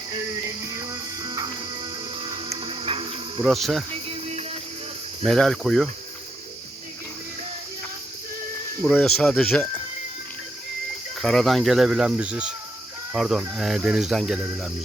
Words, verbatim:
Burası Meral Koyu. Buraya sadece karadan gelebilen biziz. Pardon, e, denizden gelebilen biziz.